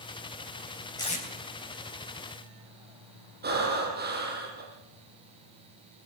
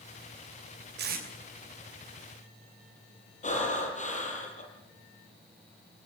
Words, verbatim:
(no speech)